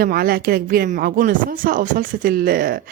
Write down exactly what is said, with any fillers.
معلقة كده كبيرة من معجون الصلصة أو صلصة